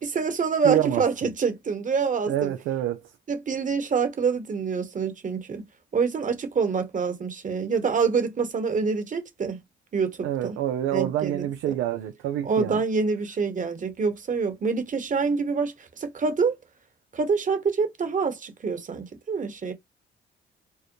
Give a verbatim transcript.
Bir sene sonra belki fark Duyamazsın. edecektim. Duyamazdım. Evet, evet. Hep bildiğin şarkıları dinliyorsun çünkü. O yüzden açık olmak lazım şeye. Ya da algoritma sana önerecek de Evet, YouTube'da öyle denk oradan yeni bir şey gelirse. gelecek. Tabii ki Oradan ya. yeni bir şey gelecek. Yoksa yok. Melike Şahin gibi baş... Mesela kadın kadın şarkıcı hep daha az çıkıyor sanki değil mi? Şey.